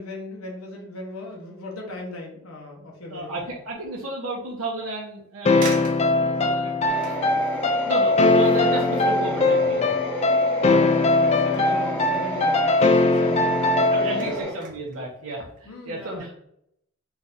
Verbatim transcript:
When when was it? When was what the timeline uh, of your Uh, I think I think this was about two thousand and, and no, no, it was uh, just before COVID nineteen. At least six, seven years back. Yeah, yeah. So